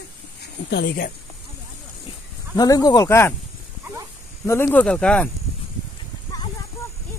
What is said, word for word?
Tali kan. Nó lên qua cầu can. Nó lên qua cầu can.